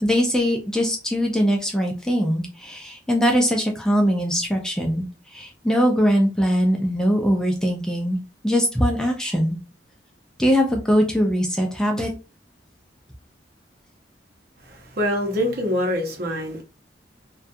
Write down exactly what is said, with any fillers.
They say just do the next right thing. And that is such a calming instruction. No grand plan, no overthinking, just one action. Do you have a go to reset habit? Well, drinking water is mine.